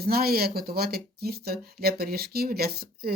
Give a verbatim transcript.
Знає, як готувати тісто для пиріжків, для